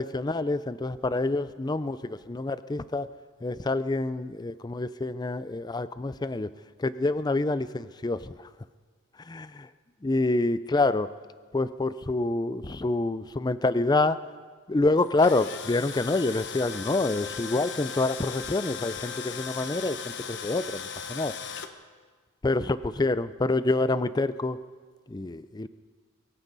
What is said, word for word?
tradicionales, entonces para ellos no un músico, sino un artista es alguien, eh, como, decían, eh, ah, como decían ellos, que lleva una vida licenciosa. Y claro, pues por su, su, su mentalidad, luego claro, vieron que no, yo les decía, no, es igual que en todas las profesiones, hay gente que es de una manera y gente que es de otra, no pasa nada. Pero se opusieron, pero yo era muy terco y, y